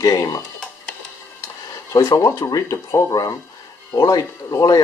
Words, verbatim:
game. So if I want to read the program, all I all I